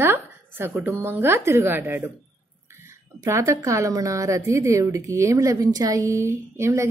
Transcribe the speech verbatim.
సకుటుంబంగా తిరుగాడాడు. ప్రాతకాలమున రతీదేవుడికి ఏమి లభించాయి ఏమి